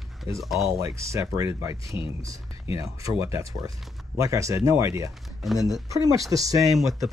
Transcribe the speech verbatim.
is all like separated by teams, you know, for what that's worth. Like I said, no idea. And then the, pretty much the same with the